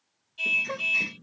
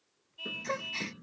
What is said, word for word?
(no speech)